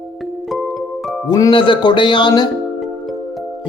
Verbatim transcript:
உன்னத கொடையான